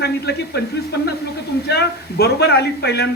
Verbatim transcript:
सांगितलं की पंचवीस पन्नास लोक तुमच्या बरोबर आलीत पहिल्यांदा.